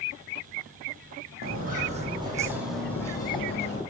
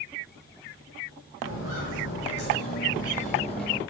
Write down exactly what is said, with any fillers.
(no speech)